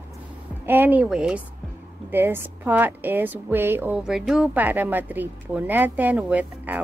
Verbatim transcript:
Anyways, this pot is way overdue para matreat po natin with our